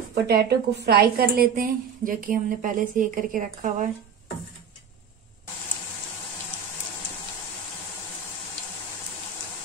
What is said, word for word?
Potato को fry कर लेते हैं, जो कि हमने पहले से ये करके रखा हुआ है।